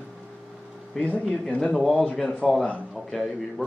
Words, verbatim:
What do you think? You, and then the walls are going to fall down. Okay, we're